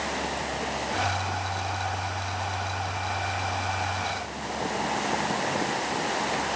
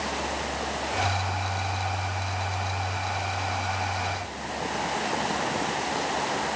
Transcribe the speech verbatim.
(no speech)